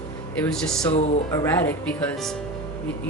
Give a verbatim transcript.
it was just so erratic because you,